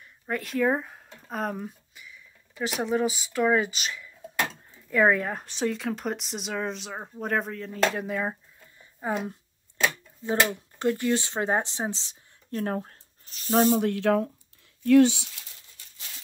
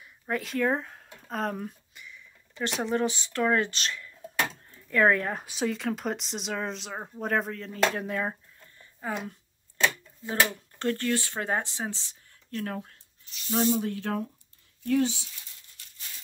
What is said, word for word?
right here, um, there's a little storage area, so you can put scissors or whatever you need in there. Um, little good use for that, since, you know, normally you don't use